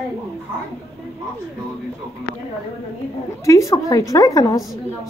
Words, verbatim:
Do you still play Dragon Us?